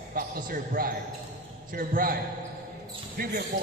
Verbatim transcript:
Back to Sir Brian. Sir Brian. Trivia